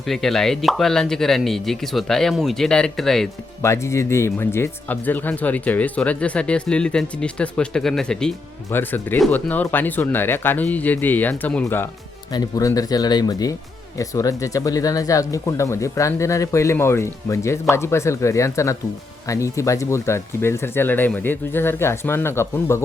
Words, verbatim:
Play केला आहे दिग्पाल लांजेकर यांनी, जे की स्वतः या मूवीचे डायरेक्टर आहेत। बाजी जिंदे म्हणजेच अफजल खान स्वारीच्या वेळेस स्वराज्यासाठी असलेली त्यांची निष्ठा स्पष्ट करण्यासाठी भरसदरेत वतनावर पाणी सोडणाऱ्या कान्होजी जिंदे यांचा मुलगा आणि पुरंदरच्या लढाईमध्ये या स्वराज्याच्या बलिदानाच्या अग्निकुंडामध्ये प्राण देणारे पहिले मावळे म्हणजेच बाजी पासलकर यांचा नातू। आणि इथे बाजी बोलतात की बेलसरच्या लढाईमध्ये तुझ्यासारख्या आश्मांना कापून भगवान